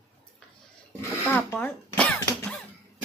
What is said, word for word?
आता आपण